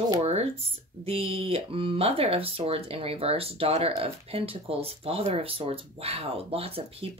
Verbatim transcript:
Swords, the Mother of Swords in reverse, Daughter of Pentacles, Father of Swords. Wow, lots of people